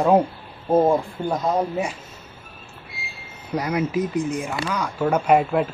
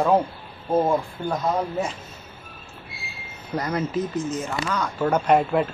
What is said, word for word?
और फिलहाल मैं लेमन टी पी ले रहा ना, थोड़ा फैट वैट